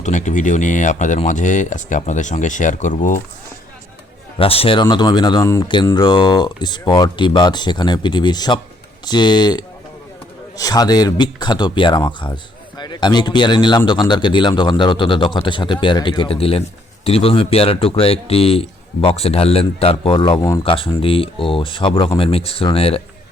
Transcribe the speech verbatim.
নতুন একটি ভিডিও নিয়ে আপনাদের মাঝে আজকে আপনাদের সঙ্গে শেয়ার করব। রাজশাহীর অন্যতম বিনোদন কেন্দ্র স্পর্টিবাদ, সেখানে পৃথিবীর সবচেয়ে স্বাদের বিখ্যাত পেয়ারা মাখা। আমি একটি পেয়ারা নিলাম, দোকানদারকে দিলাম। দোকানদার অত্যন্ত দক্ষতার সাথে পেয়ারাটি কেটে দিলেন। তিনি প্রথমে পেয়ারার টুকরা একটি বক্সে ঢাললেন, তারপর লবণ, কাসুন্দি ও সব রকমের মিশ্রণের